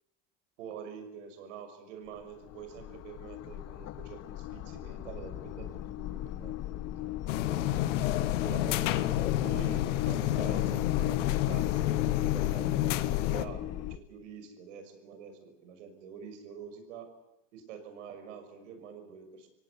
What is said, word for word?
fuori, che ne so, in Austria, in Germania, ti puoi sempre permettere comunque certi sfizi che in Italia è diventato c'è più rischio adesso come adesso, perché la gente o rischia o rosica rispetto a magari in Austria, in Germania, dove le persone